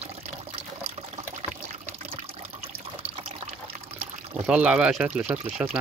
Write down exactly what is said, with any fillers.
واطلع بقى شتل شتل الشتل